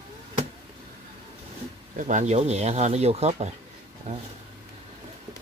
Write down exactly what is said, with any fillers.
Các bạn vỗ nhẹ thôi nó vô khớp rồi. Đó.